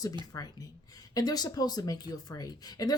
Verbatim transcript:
to be frightening, and they're supposed to make you afraid, and they're